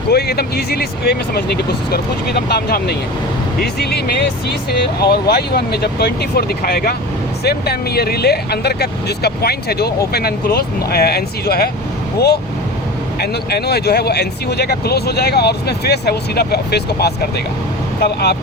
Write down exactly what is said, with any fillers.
कोई एकदम इजीली वे में समझने की कोशिश करो, कुछ भी एकदम तामझाम नहीं है। इजीली में सी से और वाई वन में जब चौबीस दिखाएगा, सेम टाइम में ये रिले अंदर का जिसका पॉइंट है जो ओपन एंड क्लोज एनसी जो है वो एनो एनो है जो है वो एनसी हो जाएगा, क्लोज हो जाएगा और उसमें फेस है वो सीधा फेस को पास कर देगा। तब आप